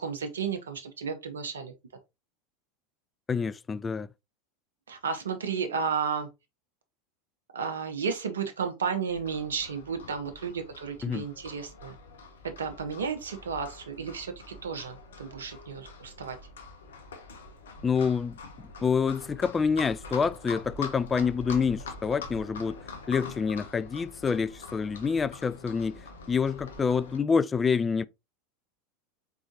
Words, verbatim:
Ком затейником, чтоб тебя приглашали куда-то. Конечно, да. А смотри, а а если будет компания меньше и будут там вот люди, которые тебе Мгм. интересны, это поменяет ситуацию или всё-таки тоже ты будешь от неё уставать? Ну, п слегка поменяет ситуацию. Я от такой компании буду меньше уставать. Мне уже будет легче в ней находиться, легче с людьми общаться в ней. И уже как-то вот больше времени